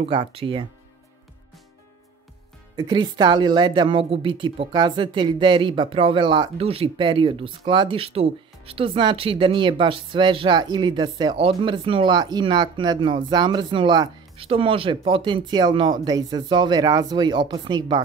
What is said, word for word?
drugačije. Kristali leda mogu biti pokazatelj da je riba provela duži period u skladištu, što znači da nije baš sveža ili da se odmrznula i naknadno zamrznula, što može potencijalno da izazove razvoj opasnih bakterija.